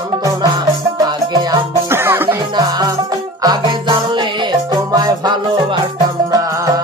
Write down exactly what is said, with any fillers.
না আগে আমি জানি না, আগে জানলে তোমায় ভালোবাসতাম না।